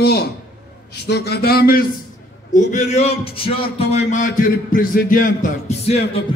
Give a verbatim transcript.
что когда мы уберем к чертовой матери президента, псевдопрезидента,